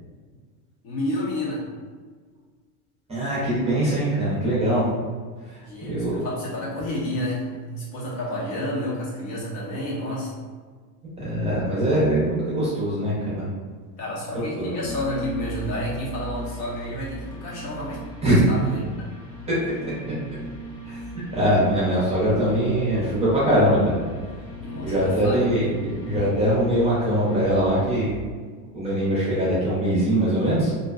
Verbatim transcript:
Um menino ou menina? Ah, que bênção, hein, cara? Que legal. Gente, eu vou Eu, falar pra você, tá na correria, né? Esposa trabalhando, eu com as crianças também. Nossa, é, mas é, é, é gostoso, né, cara? cara, a sogra que tem minha Gostoso. sogra aqui pra me ajudar. E quem fala mal de sogra aí vai ter que ir pro caixão também. Mais rápido aí. Ah, minha, minha sogra também ajuda pra caramba, cara. Nossa, Já nem até fale. dei, já até arrumei uma cama pra ela lá que o neném vai chegar daqui a um mesinho, mais ou menos.